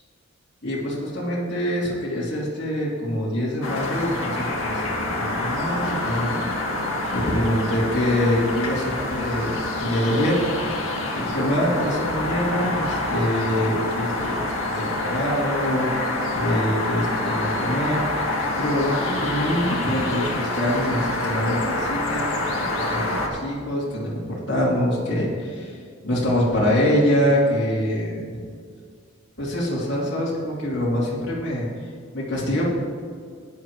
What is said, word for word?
Y pues justamente eso quería hacer este como diez de mayo y pensé que pues no, y le pregunté que qué pasó el día de ayer. Y dije, no, esa mañana, este, que estuvo súper parado, eh, que estuvo en la comer. Pero lo más pequeñín, que nosotros pues quedamos en la casita, que estamos con los hijos, que nos importamos, que no estamos para ella, que pues eso, ¿sabes? ¿Sabes? Como que mi mamá siempre me, me castiga